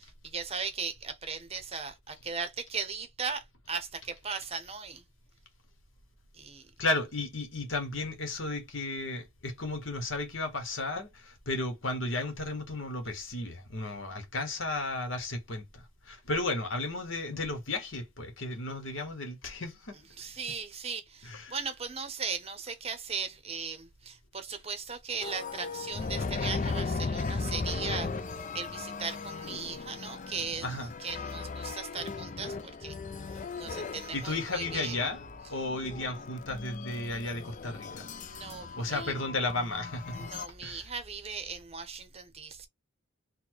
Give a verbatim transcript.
Y ya sabe que aprendes a, a quedarte quedita hasta que pasa, ¿no? Y, y... Claro, y, y, y también eso de que es como que uno sabe qué va a pasar, pero cuando ya hay un terremoto uno lo percibe, uno alcanza a darse cuenta. Pero bueno, hablemos de, de los viajes, pues, que nos digamos del tema. Sí, sí. Bueno, pues no sé, no sé qué hacer. Eh, por supuesto que la atracción de este viaje a Barcelona sería el visitar con mi hija, ¿no? Que, que nos gusta estar juntas porque nos entendemos. ¿Y tu hija vive allá o irían juntas desde allá de Costa Rica? No. O sea, mi, perdón, de Alabama. No, mi hija vive en Washington, D C